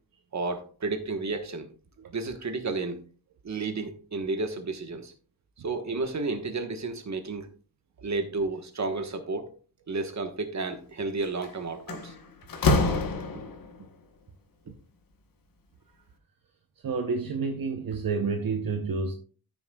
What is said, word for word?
or predicting reaction. This is critical in leading in leadership decisions. So emotionally intelligent decisions making led to stronger support, less conflict, and healthier long-term outcomes. So, decision making is the ability to choose